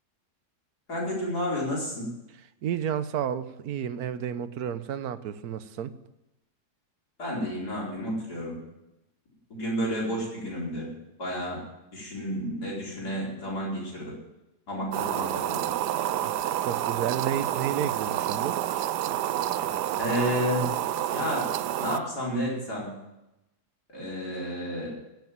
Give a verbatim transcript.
Kankacığım ne yapıyor? Nasılsın? İyi Can sağ ol. İyiyim evdeyim oturuyorum. Sen ne yapıyorsun? Nasılsın? Ben de iyiyim. Ne yapayım? Oturuyorum. Bugün böyle boş bir günümdü. Bayağı düşüne düşüne zaman geçirdim. Hamakta falan takıldım. Çok güzel. Ne, neyle ilgili düşündün? Ee, ya ne yapsam ne etsem? Ee,